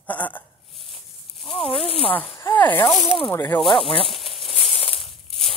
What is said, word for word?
Oh, there's my... Hey, I was wondering where the hell that went.